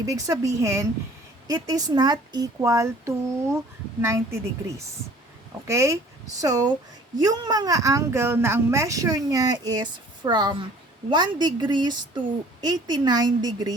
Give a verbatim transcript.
Ibig sabihin, it is not equal to ninety degrees. Okay? So, yung mga angle na ang measure niya is from one degrees to eighty-nine degrees.